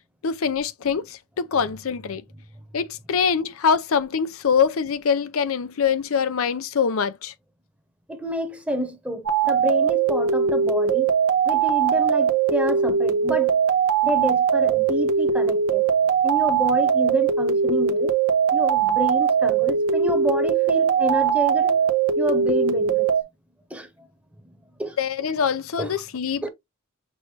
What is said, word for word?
to finish things, to concentrate. It's strange how something so physical can influence your mind so much. It makes sense too. The brain is part of the body. We treat them like they are separate, but they're desper- deeply connected. When your body isn't functioning well, your brain struggles. When your body feels energized, your brain benefits. There is also the sleep